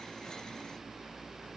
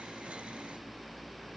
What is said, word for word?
(no speech)